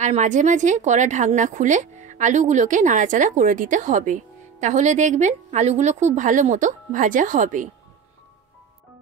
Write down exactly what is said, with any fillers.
আর মাঝে মাঝে কড়া ঢাকনা খুলে আলুগুলোকে নাড়াচাড়া করে দিতে হবে। তাহলে দেখবেন আলুগুলো খুব ভালো মতো ভাজা হবে।